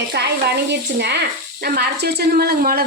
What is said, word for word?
காய் வணங்கிடுச்சுங்க. நம்ம அரைச்சி வச்ச அந்த மிளகு மிளகு